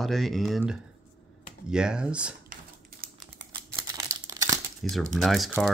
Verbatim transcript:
and Yaz. These are nice cards.